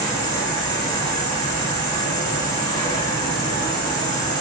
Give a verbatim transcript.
(no speech)